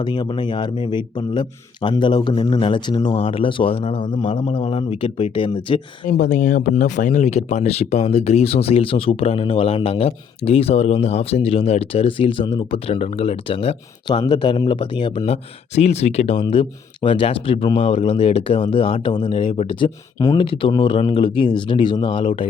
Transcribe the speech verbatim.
பார்த்திங்க அப்படின்னா யாருமே வெயிட் பண்ணல, அந்தளவுக்கு நின்று நிலச்சி நின்று ஆடலை. ஸோ அதனால் வந்து மலை மலை மலான்னு விக்கெட் போயிட்டே இருந்துச்சு. டைம் பார்த்திங்க அப்படின்னா ஃபைனல் விக்கெட் பார்ட்னர்ஷிப்பாக வந்து கிரீஸும் சீல்ஸும் சூப்பராக நின்று விளாண்டாங்க. கிரீஸ் அவர்கள் வந்து ஹாஃப் செஞ்சுரி வந்து அடித்தார், சீல்ஸ் வந்து முப்பத்தி ரெண்டு ரன்கள் அடித்தாங்க. ஸோ அந்த டைமில் பார்த்திங்க அப்படின்னா சீல்ஸ் விக்கெட்டை வந்து ஜாஸ்பிரிட் பும்ரா அவர்கள் வந்து எடுக்க வந்து ஆட்டம் வந்து நிறைவேப்பட்டுச்சு. முந்நூற்றி தொண்ணூறு ரன்களுக்கு வெஸ்ட் இண்டீஸ் வந்து ஆல் அவுட் ஆகி